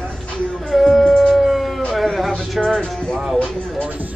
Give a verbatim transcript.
Oh, I had to have a church. Wow, what the